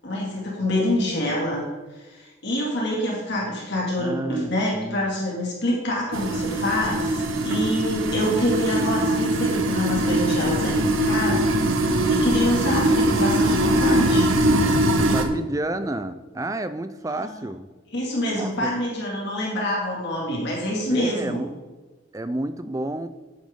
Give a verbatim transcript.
Maisena com berinjela. E eu falei que ia ficar ficar de olho, né, pra você me explicar como você faz, e eu queria agora, sei que você tem umas berinjelas aí em casa, e queria usar, fiquei com bastante vontade. Parmigiana. Ah, é muito fácil. Isso mesmo, parmegiana, eu não lembrava o nome, mas é isso É, mesmo. mu é muito bom.